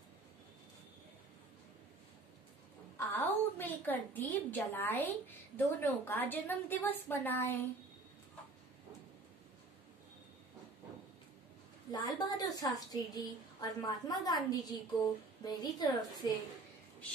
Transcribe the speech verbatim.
आओ मिलकर दीप जलाएं, दोनों का जन्म दिवस मनाएं। लाल बहादुर शास्त्री जी और महात्मा गांधी जी को मेरी तरफ से